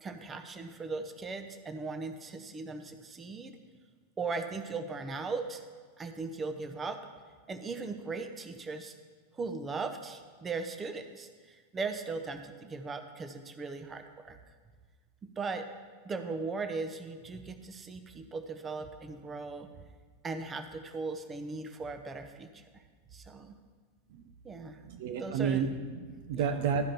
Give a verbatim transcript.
compassion for those kids and wanting to see them succeed, or I think you'll burn out, I think you'll give up. And even great teachers who loved their students, they're still tempted to give up because it's really hard work. But the reward is you do get to see people develop and grow and have the tools they need for a better future. So, yeah, yeah those I are... Mean, that, that